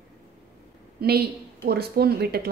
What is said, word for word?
நெய் ஒரு ஸ்பூன் விட்டுக்கலாம்.